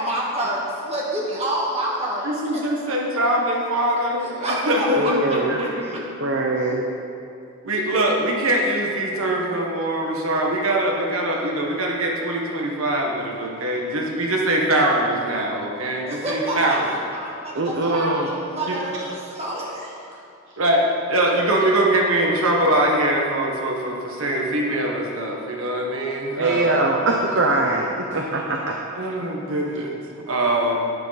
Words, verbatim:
My purse. Look, give me all my purse. This is just that time they follow us. Right. We look, we can't use these terms no more, Rashard. We gotta, we gotta, you know, we gotta get twenty twenty-five with it, okay? Just we just say founders now, okay? Just say founders. Right. Yeah, you go, you gonna get me in trouble out here for, for, for, for saying female and stuff. You know what I mean? Yeah, I'm crying. Oh, goodness. Um.